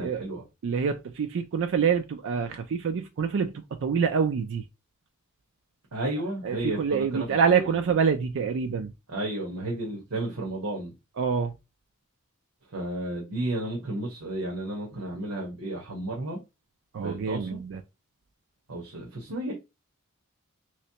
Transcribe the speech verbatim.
حلوه. اللي هي في في الكنافه اللي هي اللي بتبقى خفيفه دي، في الكنافه اللي بتبقى طويله قوي دي. ايوه في هي كل بتبقى بيتقال كنافه عليها طويله. كنافه بلدي تقريبا. ايوه، ما هي دي اللي بتتعمل في رمضان. اه. فدي انا ممكن، بص يعني انا ممكن اعملها بايه، احمرها اه في جامد طاسه ده. او ص- في صينيه.